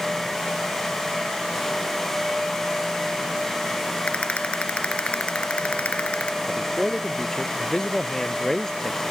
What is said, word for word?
Before they could reach it, invisible hands raised Pixie